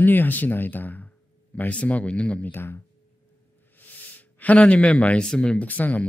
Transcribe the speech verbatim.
합리하시나이다 말씀하고 있는 겁니다. 하나님의 말씀을 묵상함으로